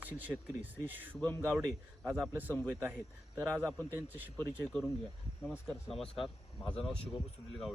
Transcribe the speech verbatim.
शेतकरी श्री शुभम गावडे आज आपल्या समवेत आहेत. तर आज आपण त्यांच्याशी परिचय करून घेऊया. नमस्कार. नमस्कार, माझं नाव शुभम सुनील गावडे.